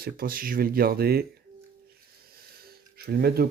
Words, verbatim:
Je sais pas si je vais le garder. Je vais le mettre de